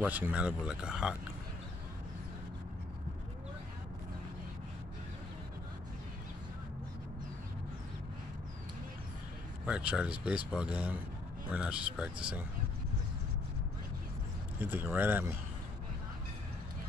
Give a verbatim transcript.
Watching Malibu like a hawk. We're at Charlie's baseball game. We're not just practicing. He's looking right at me.